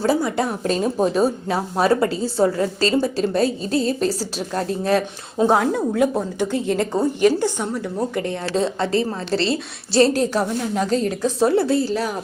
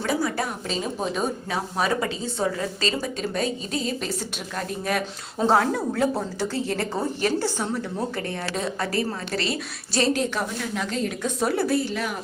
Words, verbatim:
விட மாட்டேன் அப்படின்னு போதும் நான் மறுபடியும் சொல்கிறேன், திரும்ப திரும்ப இதையே பேசிட்டு இருக்காதீங்க. உங்கள் அண்ணன் உள்ளே போனதுக்கு எனக்கும் எந்த சம்மந்தமும் கிடையாது. அதே மாதிரி ஜெயந்தி அக்காவை நான் நகை எடுக்க சொல்லவே இல்லை